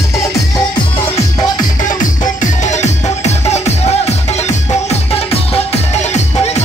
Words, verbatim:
(no speech)